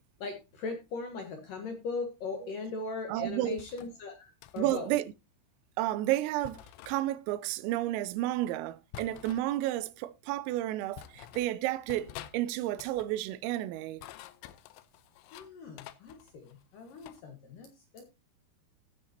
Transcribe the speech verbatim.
Like print form, like a comic book, or and or Uh, well, animations, uh, or well, both? they um, they have comic books known as manga, and if the manga is p- popular enough, they adapt it into a television anime. Ah, I see. I learned something. That's that.